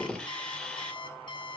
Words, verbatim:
(no speech)